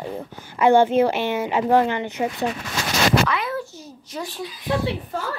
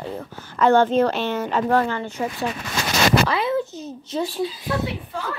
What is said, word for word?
you. I love you, and I'm going on a trip, so I was just something fun.